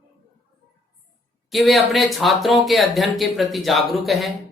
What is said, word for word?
कि वे अपने छात्रों के अध्ययन के प्रति जागरूक हैं।